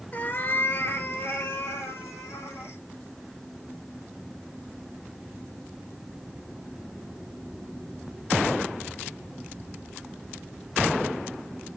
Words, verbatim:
(no speech)